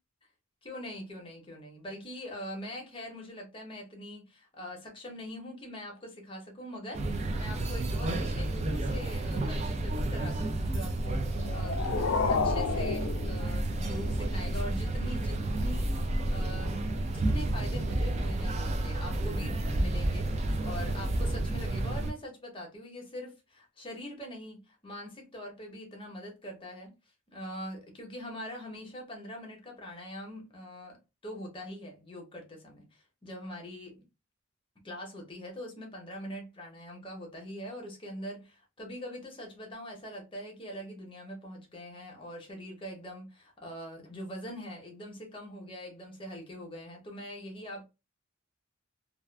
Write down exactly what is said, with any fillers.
क्यों नहीं, क्यों नहीं, क्यों नहीं, बल्कि अ, मैं खैर मुझे लगता है मैं इतनी अ, सक्षम नहीं हूँ कि मैं आपको सिखा सकूँ, मगर मैं आपको एक बहुत अच्छे गुरु से अ, परिचय ज़रूर करा सकूँ जो आपको अ, अच्छे से अ, योग सिखाएगा और जितनी जितनी अ, जितने फ़ायदे मुझे मिले उसके आपको भी मिलेंगे और आपको सच में लगेगा। और मैं सच बताती हूँ, ये सिर्फ़ शरीर पे नहीं, मानसिक तौर पे भी इतना मदद करता है अ, क्योंकि हमारा हमेशा पंद्रह मिनट का प्राणायाम अ, तो होता ही है योग करते समय। जब हमारी क्लास होती है तो उसमें पंद्रह मिनट प्राणायाम का होता ही है और उसके अंदर कभी-कभी तो सच बताऊँ ऐसा लगता है कि अलग ही दुनिया में पहुँच गए हैं और शरीर का एकदम अ, जो वज़न है एकदम से कम हो गया है, एकदम से हल्के हो गए हैं। तो मैं यही आप